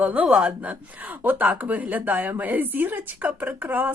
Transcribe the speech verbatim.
Ну ладно, отак виглядає моя зірочка прекрасна.